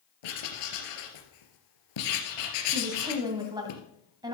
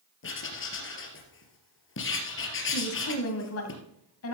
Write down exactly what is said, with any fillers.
Please, can you ring the light?